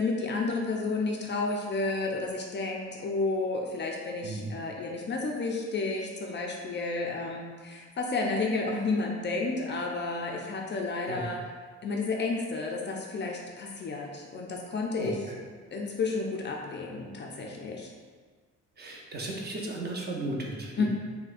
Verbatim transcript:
damit die andere Person nicht traurig wird oder sich denkt: „Oh, vielleicht bin ich, Mhm. äh, ihr nicht mehr so wichtig“, zum Beispiel, ähm, was ja in der Regel auch niemand denkt, aber ich hatte Ja. leider immer diese Ängste, dass das vielleicht passiert und das konnte ich Okay. inzwischen gut ablegen tatsächlich. Das hätte ich jetzt anders vermutet. Mhm.